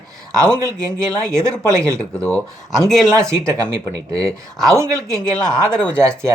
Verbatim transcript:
அவங்களுக்கு எங்கெல்லாம் எதிர்ப்பலைகள் இருக்குதோ அங்கெல்லாம் சீட்டை கம்மி பண்ணிவிட்டு அவங்களுக்கு எங்கெல்லாம் ஆதரவு ஜாஸ்தியாக